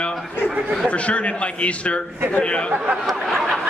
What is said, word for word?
For sure didn't like Easter, you know.